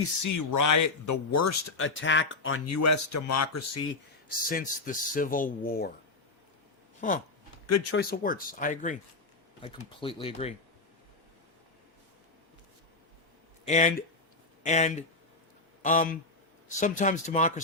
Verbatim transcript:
D C riot, the worst attack on U S democracy since the Civil War. Huh. Good choice of words. I agree. I completely agree. And, and, um, sometimes democracy